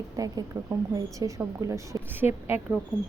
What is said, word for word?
একটা এক এক রকম হয়েছে, সবগুলো শেপ একরকম।